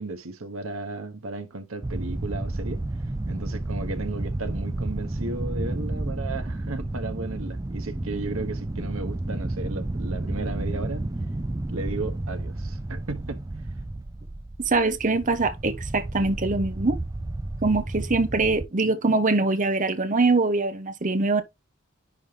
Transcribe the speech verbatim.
indeciso para, para encontrar películas o series. Entonces como que tengo que estar muy convencido de verla para, para ponerla. Y si es que yo creo que si es que no me gusta, no sé, la, la primera media hora, le digo adiós. ¿Sabes qué me pasa exactamente lo mismo? Como que siempre digo como, bueno, voy a ver algo nuevo, voy a ver una serie nueva,